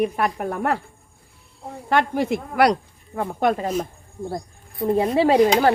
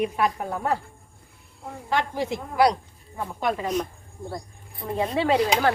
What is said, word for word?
Start பண்ணலாமா? Start music வாங்க. ஆமாம் குழந்தை காணுமா இந்த மாதிரி உனக்கு எந்த மாரி வேணுமோ